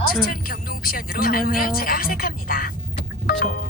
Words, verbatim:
추천 경로 옵션으로 안내 제가 색합니다. 저